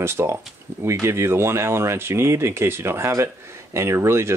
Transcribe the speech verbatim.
install. We give you the one Allen wrench you need in case you don't have it, and you're really just